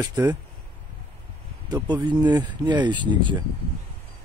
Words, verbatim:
Reszty to powinny nie iść nigdzie.